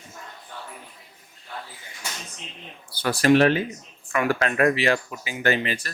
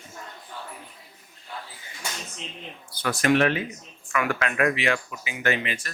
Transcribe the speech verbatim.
So similarly, from the pen drive we are putting the images